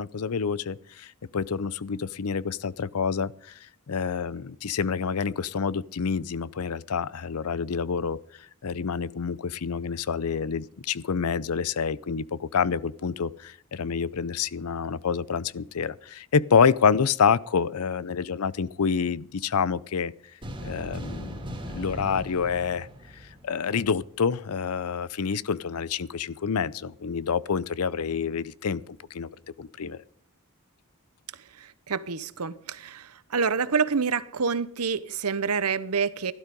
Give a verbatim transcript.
una cosa veloce e poi torno subito a finire quest'altra cosa, ehm, ti sembra che magari in questo modo ottimizzi, ma poi in realtà, eh, l'orario di lavoro, ehm, rimane comunque fino, che ne so, alle alle cinque e mezzo, alle sei, quindi poco cambia. A quel punto era meglio prendersi una una pausa pranzo intera. E poi quando stacco, ehm, nelle giornate in cui diciamo che, ehm, l'orario è, ehm, ridotto, ehm, finisco intorno alle cinque, cinque e mezzo, quindi dopo in teoria avrei avrei il tempo un pochino per decomprimere. Capisco. Allora, da quello che mi racconti sembrerebbe che